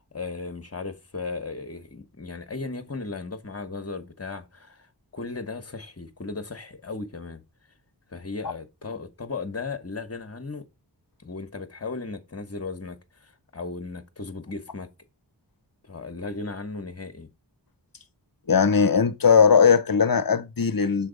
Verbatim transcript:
آه، مش عارف، آه، يعني ايا يكن اللي هينضاف معاها جزر بتاع. كل ده صحي، كل ده صحي قوي كمان. فهي الط- الطبق ده لا غنى عنه. وانت بتحاول انك تنزل وزنك او انك تظبط جسمك، لا غنى عنه نهائي. يعني انت رأيك اللي انا ادي